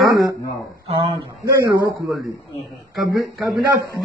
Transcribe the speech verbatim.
Ana. Ah. Ngai na wako loli. Kabina